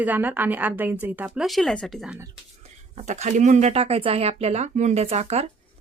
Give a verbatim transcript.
जाणार आणि अर्धा इंच इथं आपलं शिलाईसाठी जाणार. आता खाली मुंड्या टाकायचा आहे आपल्याला. मुंड्याचा आकार